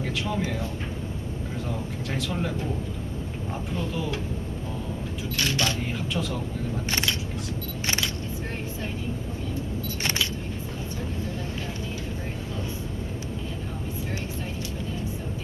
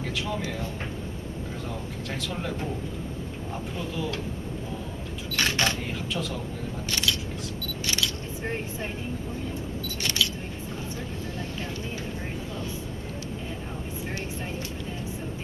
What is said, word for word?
이게 처음이에요. 그래서 굉장히 설레고 앞으로도 어, 두 팀이 많이 합쳐서 공연을 만들었으면 좋겠습니다. It's very exciting for him to be doing this concert with the Night Family. They're very close, and um, it's very exciting for them. So